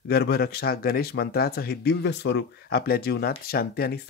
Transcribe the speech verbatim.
गर्भरक्षा गणेश मंत्राचं हे दिव्य स्वरूप आपल्या जीवनात शांती आणि